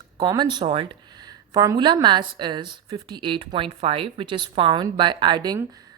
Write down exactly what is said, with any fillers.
common salt. Formula mass is fifty-eight point five, which is found by adding